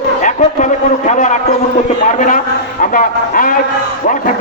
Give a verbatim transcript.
এককভাবে কোনো খেলোয়াড় আক্রমণ করতে পারবে না। আমরা এক